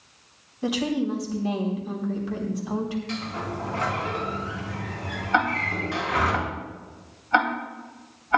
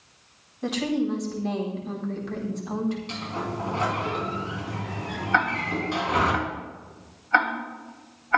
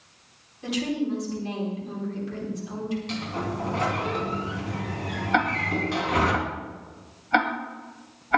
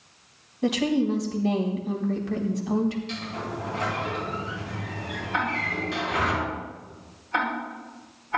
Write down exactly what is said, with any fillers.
The treaty must be made on Great Britain's own terms.